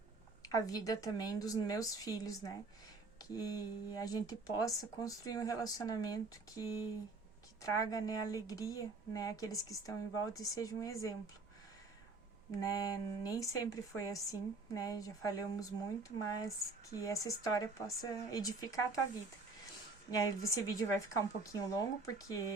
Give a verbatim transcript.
a vida também dos meus filhos, né? Que a gente possa construir um relacionamento que, que traga, né, alegria, né, àqueles que estão em volta e seja um exemplo, né? Nem sempre foi assim, né? Já falamos muito, mas que essa história possa edificar a tua vida. E aí esse vídeo vai ficar um pouquinho longo, porque